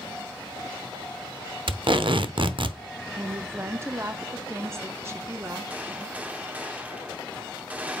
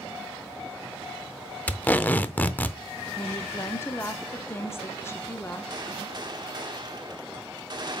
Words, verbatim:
When you're trying to laugh at the things that make you laugh,